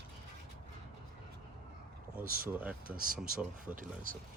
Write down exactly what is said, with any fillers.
also act as some sort of fertilizer.